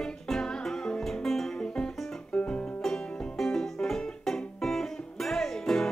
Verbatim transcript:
(no speech)